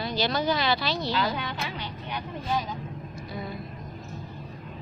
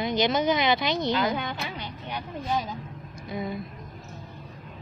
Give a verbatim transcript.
Vậy mới thấy gì hả? Ừ, thấy mày dơi nè. Ừ.